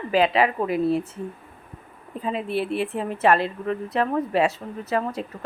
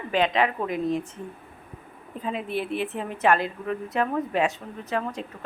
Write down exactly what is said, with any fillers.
Batter করে নিয়েছি। এখানে দিয়ে দিয়েছি আমি চালের গুঁড়ো দু চামচ, বেসন দু চামচ, একটু